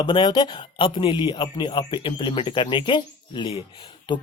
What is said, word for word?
बनाया होता है अपने लिए, अपने आप पे इम्प्लीमेंट करने के लिए। तो